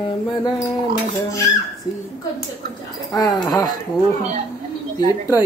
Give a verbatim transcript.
కొంచెం కొంచెం ఆహా ఓహో